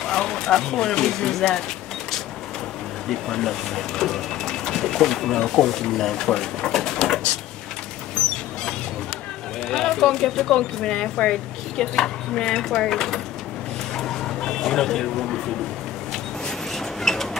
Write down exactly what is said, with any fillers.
How business that? Depend on the company and company nine for it. I don't come to company nine for it. Keep it nine for it. You know tell me what you do.